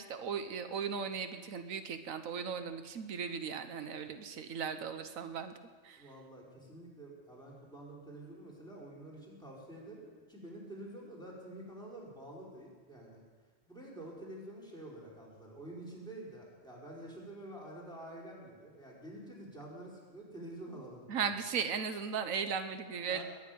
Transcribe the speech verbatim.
işte oy, oyun oynayabilecek, hani büyük ekranda oyun oynamak için birebir yani, hani öyle bir şey ileride alırsam ben de. Vallahi kesinlikle. Ya ben kullandığım televizyonu mesela oyunlar için tavsiye ederim ki benim televizyonda da T V kanalları bağlı değil yani. Burayı da o televizyonu şey olarak aldılar. Oyun için değil de ya ben yaşadığım eve arada ailem gibi. Ya gelince de canları sıkılıyor, televizyon alalım. Ha, bir şey en azından eğlenmelik bir. Ha,